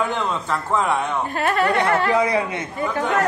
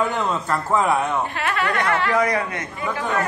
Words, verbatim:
漂亮哦，赶快来哦！真的好漂亮呢。那个